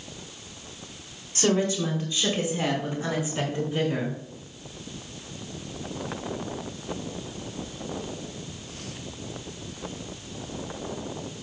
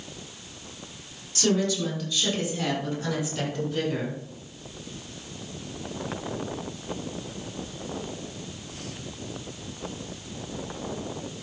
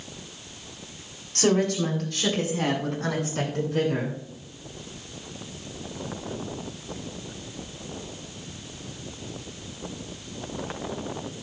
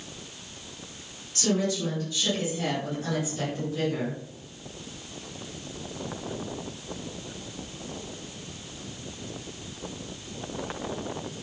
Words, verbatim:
Sir Richmond shook his head with unexpected vigor.